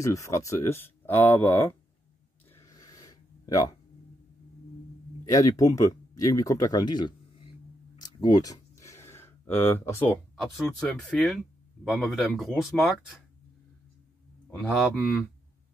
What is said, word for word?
Dieselfratze ist, aber ja, eher die Pumpe. Irgendwie kommt da kein Diesel. Gut. Äh, ach so, absolut zu empfehlen. Waren wir wieder im Großmarkt und haben